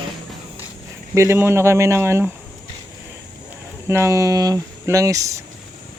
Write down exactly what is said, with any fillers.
Bili muna kami ng ano, ng langis.